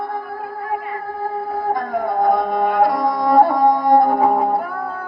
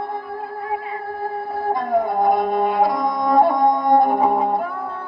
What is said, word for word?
(no speech)